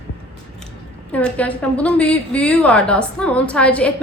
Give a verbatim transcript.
Evet, gerçekten bunun büyü, büyüğü vardı aslında ama onu tercih etmedim.